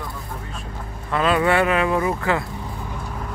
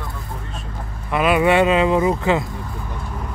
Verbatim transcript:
Alla vera, Evo ruka.